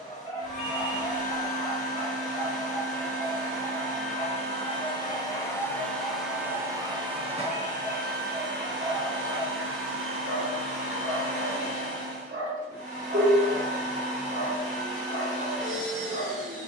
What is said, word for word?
(no speech)